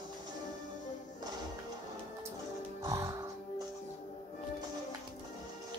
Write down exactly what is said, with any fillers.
(no speech)